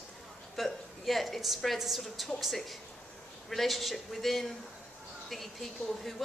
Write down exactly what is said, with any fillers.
but yet it spreads a sort of toxic relationship within the people who